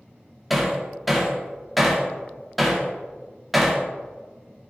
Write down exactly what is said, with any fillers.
(no speech)